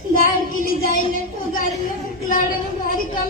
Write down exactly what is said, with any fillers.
लाडकी जाईने तो गाड़ी में लाड़े में भारी कम